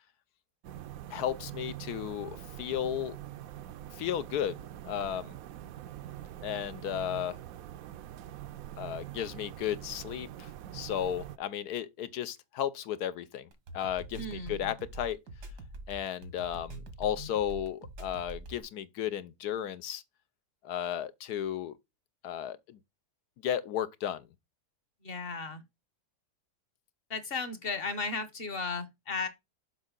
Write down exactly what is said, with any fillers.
helps me to feel feel good, um, and uh, uh, gives me good sleep. So I mean, it it just helps with everything. Uh, gives me good Mm. appetite, and um, also uh, gives me good endurance uh, to uh, get work done. Yeah. That sounds good. I might have to uh add